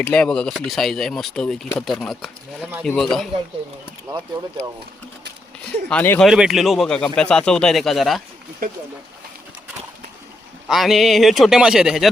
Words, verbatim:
भेटल्या बघा कसली साईज आहे मस्त पैकी खतरनाक ही बघा आणि एक हर भेटलेलो बघा गंप्या चाचवतायत एका जरा आणि हे छोटे मासे आहेत ह्याच्यात